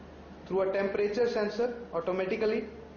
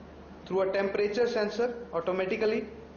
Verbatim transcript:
through a temperature sensor automatically